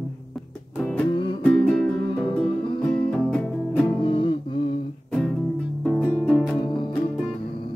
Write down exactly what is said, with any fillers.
(no speech)